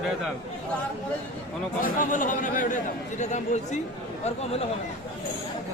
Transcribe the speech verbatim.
দাম কোনো কম হবে না ভাই, ওটাই দাম, যেটা দাম বলছি আর কম হলে হবে না।